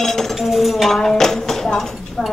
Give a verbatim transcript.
water stuff, but